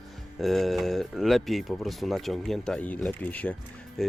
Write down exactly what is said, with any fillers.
lepiej po prostu naciągnięta i lepiej się